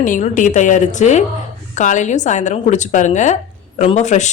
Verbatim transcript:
நீங்களும் டீ தயாரித்து காலையிலையும் சாயந்தரமும் குடிச்சு பாருங்கள். ரொம்ப ஃப்ரெஷ்.